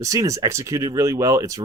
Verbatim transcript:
The scene is executed really well. It's